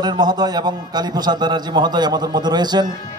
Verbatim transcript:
মহোদয় এবং কালীপ্রসাদ ব্যানার্জি মহোদয় আমাদের মধ্যে রয়েছেন।